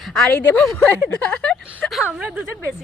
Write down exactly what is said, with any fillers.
আর এই দেবো আমরা দুজন বেশি